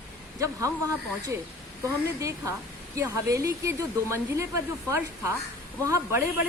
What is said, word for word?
जब हम वहां पहुंचे तो हमने देखा कि हवेली के जो दो मंजिले पर जो फर्श था वहां बड़े बड़े